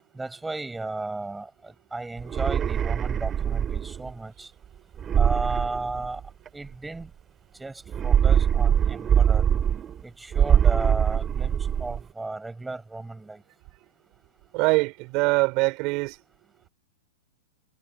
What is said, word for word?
That's why uh, I enjoy the Roman documentary so much. Uh, it didn't just focus on emperor; it showed a glimpse of uh, regular Roman life. Right, the bakeries,